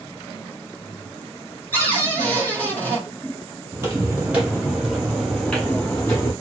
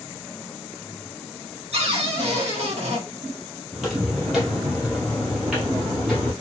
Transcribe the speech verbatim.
(no speech)